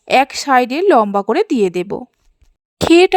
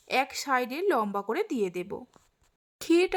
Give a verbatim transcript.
এক সাইডে লম্বা করে দিয়ে দেব। খেয়ে